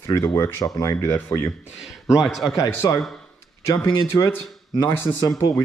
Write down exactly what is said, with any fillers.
through the workshop, and I can do that for you. Right, okay, so jumping into it, nice and simple. We